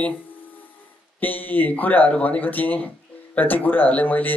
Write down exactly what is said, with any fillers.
केही कुराहरू भनेको थिएँ र ती कुराहरूले मैले